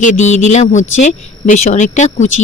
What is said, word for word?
দিয়ে দিলাম হচ্ছে বেশ অনেকটা কুচি